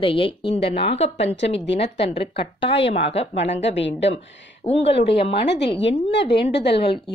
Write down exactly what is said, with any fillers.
தையை இந்த நாகப்பஞ்சமி தினத்தன்று கட்டாயமாக வணங்க வேண்டும். உங்களுடைய மனதில் என்ன வேண்டுதல்கள்